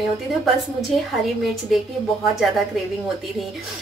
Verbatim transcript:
होती थी, बस मुझे हरी मिर्च देख के बहुत ज़्यादा क्रेविंग होती थी।